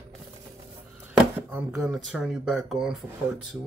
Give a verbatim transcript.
I'm gonna turn you back on for part two.